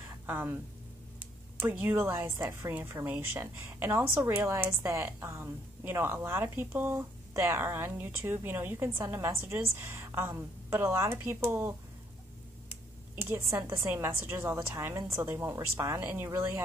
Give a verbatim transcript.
Um, but utilize that free information. And also realize that, um, you know, a lot of people that are on YouTube, you know, you can send them messages, um, but a lot of people get sent the same messages all the time, and so they won't respond, and you really have